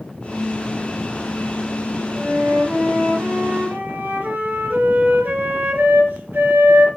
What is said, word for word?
(no speech)